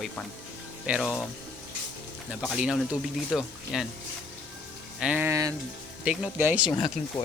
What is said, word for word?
Pan. Pero napakalinaw ng tubig dito. Yan. And take note guys, yung aking koi